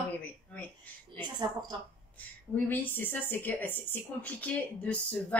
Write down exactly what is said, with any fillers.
Oui, oui, oui. Et oui. Ça, c'est important. Oui, oui, c'est ça, c'est que c'est compliqué de se